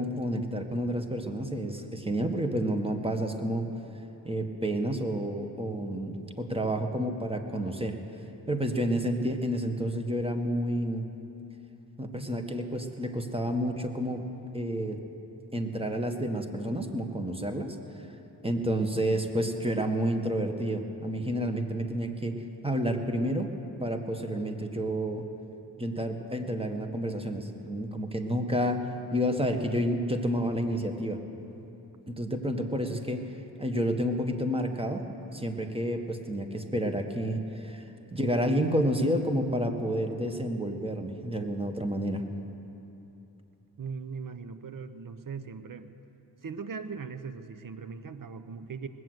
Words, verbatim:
conectar con otras personas es, es genial porque pues no, no pasas como eh, penas o, o, o trabajo como para conocer. Pero pues yo en ese, en ese entonces yo era muy una persona que le, cuest, le costaba mucho como eh, entrar a las demás personas, como conocerlas. Entonces pues yo era muy introvertido. A mí generalmente me tenía que hablar primero para posteriormente yo, yo entrar, entablar una conversación. Como que nunca iba a saber que yo, yo tomaba la iniciativa. Entonces de pronto por eso es que yo lo tengo un poquito marcado, siempre que pues tenía que esperar a que llegara alguien conocido como para poder desenvolverme de alguna otra manera. Mm, Me imagino, pero no sé, siempre. Siento que al final es eso, sí, siempre me encantaba como que